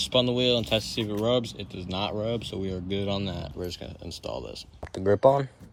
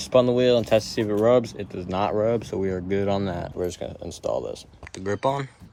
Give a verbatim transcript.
Spun the wheel and test to see if it rubs. It does not rub, so we are good on that. We're just gonna install this. Put the grip on.